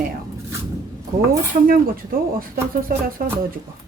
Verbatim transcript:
고 청양고추도 어슷어슷 썰어서 넣어주고